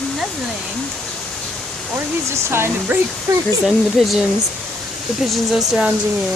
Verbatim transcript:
Nuzzling. Or he's just trying to break free. Send the pigeons. The pigeons are surrounding you.